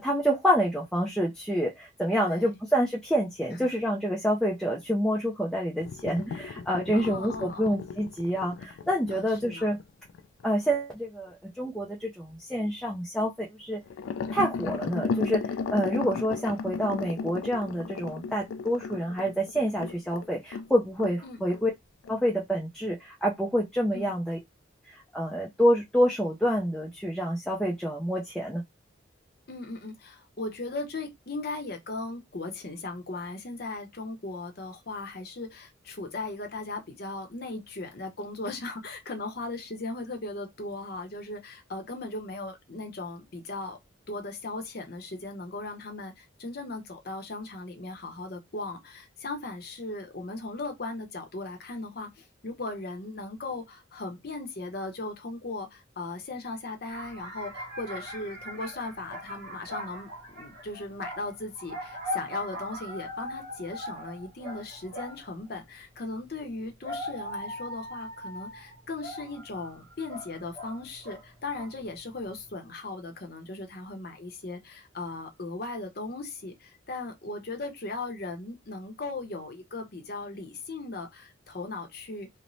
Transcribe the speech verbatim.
他们就换了一种方式去怎么样呢？就不算是骗钱，就是让这个消费者去摸出口袋里的钱，啊，真是无所不用其极啊。那你觉得就是，呃，现在这个呃中国的这种线上消费就是太火了呢？就是呃，如果说像回到美国这样的这种大多数人还是在线下去消费，会不会回归消费的本质，而不会这么样的呃多多手段的去让消费者摸钱呢？嗯嗯嗯，我觉得这应该也跟国情相关。现在中国的话，还是处在一个大家比较内卷，在工作上可能花的时间会特别的多哈，就是呃根本就没有那种比较多的消遣的时间，能够让他们真正的走到商场里面好好的逛。相反是我们从乐观的角度来看的话，如果人能够很便捷的就通过呃线上下单，然后或者是通过算法，他马上能嗯就是买到自己想要的东西，也帮他节省了一定的时间成本。可能对于都市人来说的话，可能更是一种便捷的方式。当然，这也是会有损耗的，可能就是他会买一些呃额外的东西。但我觉得，只要人能够有一个比较理性的头脑去